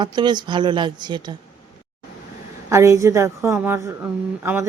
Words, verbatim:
আমার তো বেশ ভালো লাগছে এটা। আর এই যে দেখো আমার আমাদের